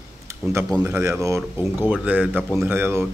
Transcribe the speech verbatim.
un tapón de radiador o un cover de tapón de radiador